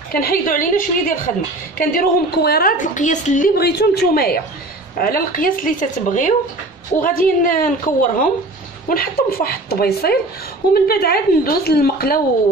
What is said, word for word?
كنحيدوا علينا شويه ديال الخدمه، كنديروهم كويرات القياس اللي بغيتو نتومايا على القياس اللي تتبغيو، وغادي نكورهم ونحطهم في واحد الطبيصيل، ومن بعد عاد ندوز للمقله